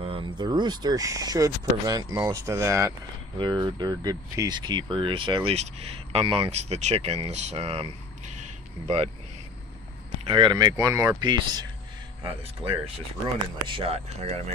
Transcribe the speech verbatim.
Um, the rooster should prevent most of that. They're, they're good peacekeepers, at least amongst the chickens. Um, but I gotta make one more piece. Ah, this glare is just ruining my shot. I gotta make